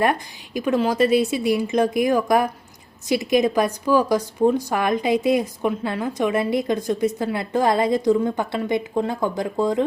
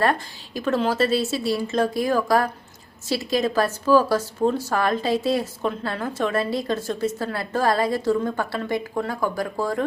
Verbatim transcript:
ఇప్పుడు మూత తీసి దీంట్లోకి ఒక చిటికెడు పసుపు, ఒక స్పూన్ సాల్ట్ అయితే వేసుకుంటున్నాను. చూడండి ఇక్కడ చూపిస్తున్నట్టు. అలాగే తురిమి పక్కన పెట్టుకున్న కొబ్బరికూర,